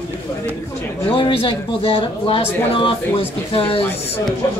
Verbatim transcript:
The only reason I could pull that last one off was because